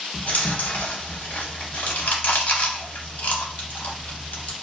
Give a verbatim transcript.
(no speech)